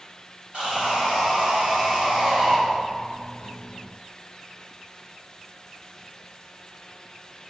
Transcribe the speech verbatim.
(no speech)